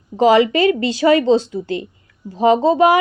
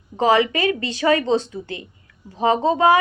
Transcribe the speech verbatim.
গল্পের বিষয়বস্তুতে ভগবান